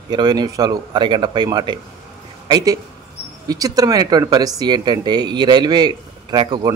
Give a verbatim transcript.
ఇరవై నిమిషాలు అరగంట పై మాటే. అయితే విచిత్రమైనటువంటి పరిస్థితి ఏంటంటే ఈ రైల్వే ట్రాక్ గుండా